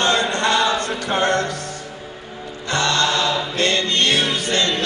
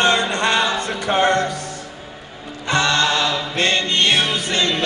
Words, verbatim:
Learn how to curse. I've been using